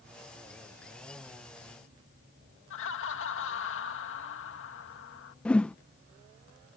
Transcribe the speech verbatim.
(no speech)